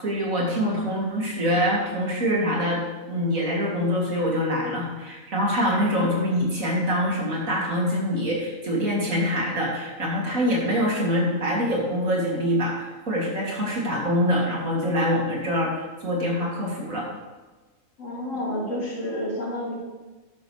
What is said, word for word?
所以我听我同学、同事啥的，嗯，也在这儿工作，所以我就来了。然后还有那种就是以前当什么大堂经理、酒店前台的，然后他也没有什么白领工作经历吧，或者是在超市打工的，然后就来我们这儿做电话客服了。哦，就是相当于